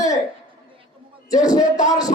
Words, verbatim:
যে সে তার